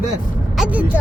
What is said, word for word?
Hadi.